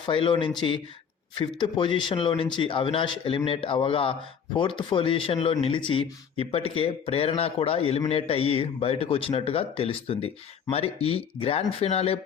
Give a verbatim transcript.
ఫైవ్లో నుంచి ఫిఫ్త్ పొజిషన్లో నుంచి అవినాష్ ఎలిమినేట్ అవ్వగా ఫోర్త్ పొజిషన్లో నిలిచి ఇప్పటికే ప్రేరణ కూడా ఎలిమినేట్ అయ్యి బయటకు వచ్చినట్టుగా తెలుస్తుంది. మరి ఈ గ్రాండ్ ఫినాలే